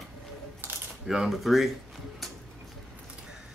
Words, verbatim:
You got number three?